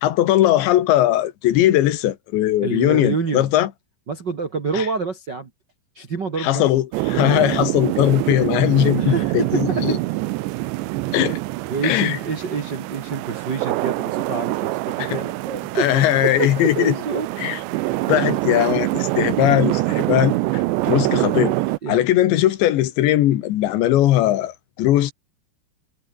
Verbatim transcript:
حتى طلعوا حلقه جديده لسه ريونيون حضرتها؟ بس كنت كبروا بعض بس يا عم شتيمه وضرب حصلوا حصل ضرب فيها معلم. ايش ايش ايش ايش البرسويجن دي ضحك يا مان استهبال استهبال مسكه خطيره. على كده انت شفت الستريم اللي عملوها دروس